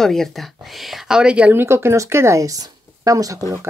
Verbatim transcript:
abierta. Ahora ya lo único que nos queda es, vamos a colocar